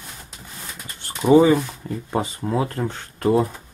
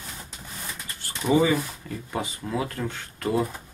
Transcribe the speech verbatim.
вскроем и посмотрим, что